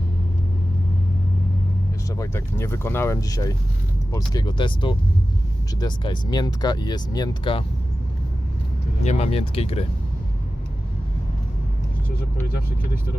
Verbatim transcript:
Jeszcze, Wojtek, nie wykonałem dzisiaj polskiego testu, czy deska jest miętka i jest miętka. Nie ma miętkiej gry. Szczerze powiedziawszy, kiedyś to